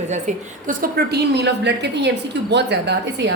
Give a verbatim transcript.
वजह से, तो उसको प्रोटीन मील ऑफ ब्लड कहते हैं। ये एमसीक्यू बहुत ज़्यादा आते से